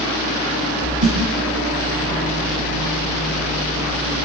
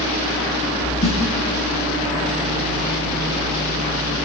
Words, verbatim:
(no speech)